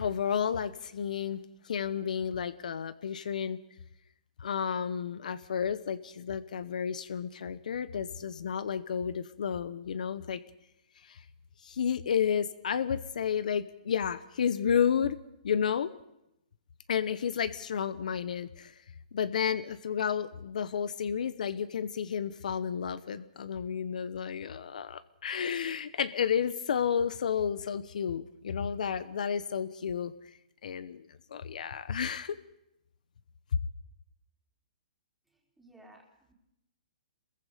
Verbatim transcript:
overall, like seeing him being like uh picturing um at first like he's like a very strong character that does not like go with the flow, you know, like he is, I would say, like, yeah, he's rude, you know, and he's like strong minded, but then throughout the whole series, like you can see him fall in love with Anamina, like uh, and it is so so so cute, you know, that that is so cute. And so yeah. Yeah,